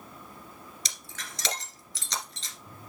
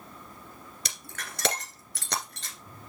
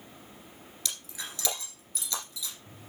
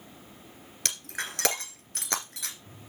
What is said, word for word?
(no speech)